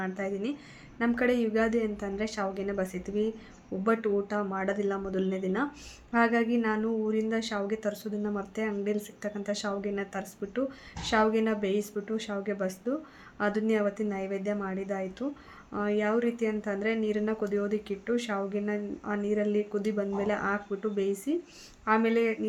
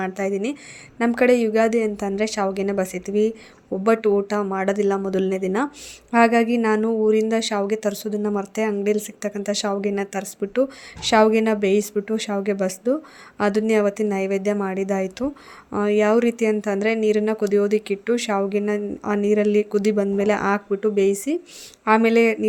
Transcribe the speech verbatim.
ಮಾಡ್ತಾಯಿದ್ದೀನಿ. ನಮ್ಮ ಕಡೆ ಯುಗಾದಿ ಅಂತಂದರೆ ಶಾವಿಗೆನ ಬಸಿತೀವಿ, ಒಬ್ಬಟ್ಟು ಊಟ ಮಾಡೋದಿಲ್ಲ ಮೊದಲನೇ ದಿನ. ಹಾಗಾಗಿ ನಾನು ಊರಿಂದ ಶಾವಿಗೆ ತರಿಸೋದನ್ನು ಮರೆತೆ ಅಂಗಡಿಯಲ್ಲಿ ಸಿಗ್ತಕ್ಕಂಥ ಶಾವಿಗೆನ ತರಿಸ್ಬಿಟ್ಟು ಶಾವಿಗೆನ ಬೇಯಿಸ್ಬಿಟ್ಟು ಶಾವಿಗೆ ಬಸಿದು ಅದನ್ನೇ ಅವತ್ತಿನ ನೈವೇದ್ಯ ಮಾಡಿದಾಯಿತು. ಯಾವ ರೀತಿ ಅಂತಂದರೆ ನೀರನ್ನು ಕುದಿಯೋದಕ್ಕಿಟ್ಟು ಶಾವಿಗೆನ ಆ ನೀರಲ್ಲಿ ಕುದಿ ಬಂದಮೇಲೆ ಹಾಕ್ಬಿಟ್ಟು ಬೇಯಿಸಿ ಆಮೇಲೆ